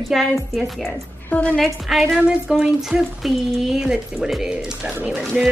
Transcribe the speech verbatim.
Yes, yes, yes. So the next item is going to be, let's see what it is. I don't even know.